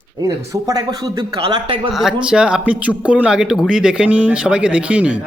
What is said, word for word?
এই দেখো সোফাটা একবার শুধু কালারটা একবার দেখুন। আচ্ছা আপনি চুপ করুন, আগে একটু ঘুরিয়ে দেখে নিই, সবাইকে দেখিয়ে নিই।